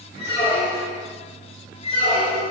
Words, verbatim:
(no speech)